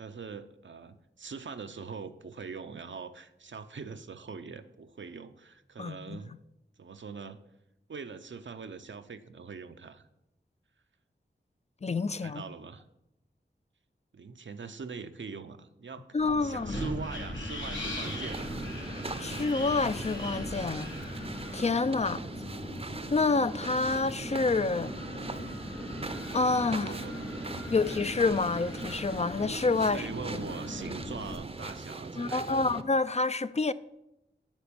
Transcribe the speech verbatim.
但是呃，吃饭的时候不会用，然后消费的时候也不会用，可能怎么说呢？为了吃饭，为了消费，可能会用它。零钱。猜到了吗？零钱在室内也可以用啊，你要想室嗯，外呀，室外是关键。室外是关键。天呐，那它是，啊，有提示吗？有提示吗？它在室外可是。以问我形状、大小之类的。哦，那它是便